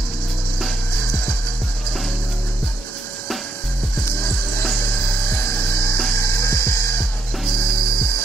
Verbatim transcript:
(no speech)